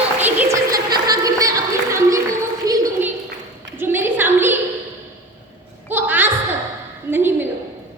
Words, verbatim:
एक ही चीज लगता था कि मैं अपनी फैमिली को वो फील दूंगी जो मेरी फैमिली को आज तक नहीं मिला।